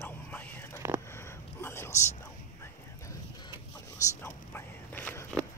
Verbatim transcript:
snowman, my little snowman, my little snowman.